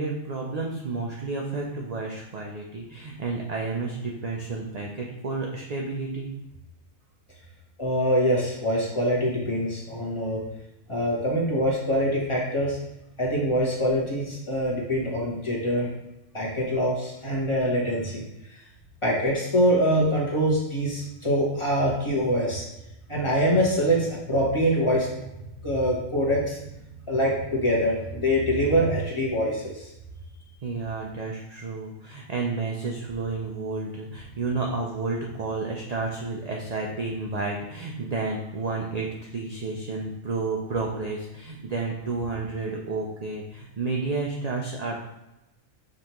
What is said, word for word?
Their problems mostly affect voice quality, and I M S depends on packet core stability. Uh, yes, voice quality depends on. Uh, uh, coming to voice quality factors, I think voice qualities uh, depend on jitter, packet loss, and uh, latency. Packet store uh, controls these through uh, Q o S, and I M S selects appropriate voice uh, codecs like together. They deliver H D voices. Yeah, that's true. And message flow in Volt. You know, a Volt call starts with SIP invite, then one eighty-three session pro progress, then two hundred OK. Media starts are